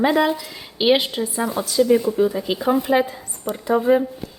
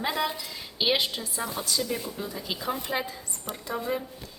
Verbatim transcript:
medal i jeszcze sam od siebie kupił taki komplet sportowy